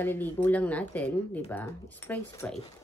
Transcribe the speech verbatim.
Paliligo lang natin, di ba? Spray, spray.